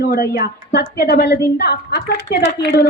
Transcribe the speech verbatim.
ನೋಡಯ್ಯ, ಸತ್ಯದ ಬಲದಿಂದ ಅಸತ್ಯದ ಕೇಡು